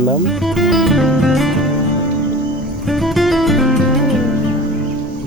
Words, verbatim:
নাম